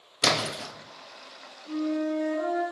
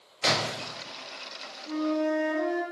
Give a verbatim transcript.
(no speech)